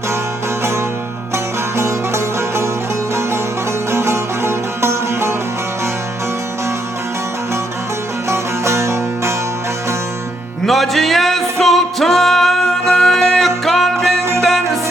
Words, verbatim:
Naciye Sultan